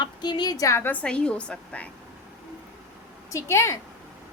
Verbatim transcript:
आपके लिए ज़्यादा सही हो सकता है। ठीक है।